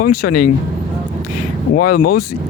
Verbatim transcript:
functioning. While most